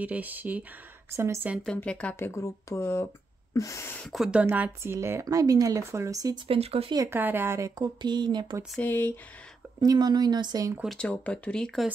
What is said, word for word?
și să nu se întâmple ca pe grup cu donațiile. Mai bine le folosiți, pentru că fiecare are copii, nepoței, nimănui nu o să încurce o păturică